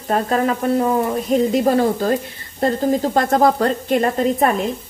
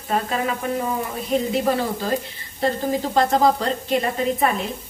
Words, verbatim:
कारण आपण हेल्दी बनवतोय, तर तुम्ही तुपाचा वापर केला तरी चालेल.